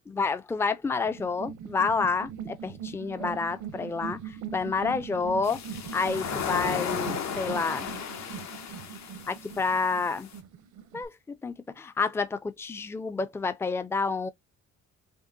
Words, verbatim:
Vai, tu vai pro Marajó, vai lá, é pertinho, é barato pra ir lá. Vai Marajó, aí tu vai, sei lá, aqui pra... Ah, tu vai pra Cotijuba, tu vai pra Ilha da Onda.